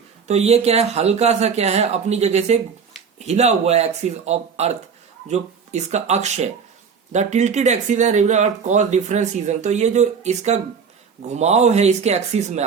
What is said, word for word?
तो ये क्या है, हल्का सा क्या है अपनी जगह से हिला हुआ है एक्सिस ऑफ अर्थ, जो इसका अक्ष है। The tilted axis and regular earth cause different season. तो ये जो इसका घुमाव है इसके एक्सिस में